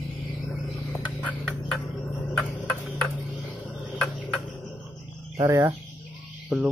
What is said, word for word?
Bentar ya. Belum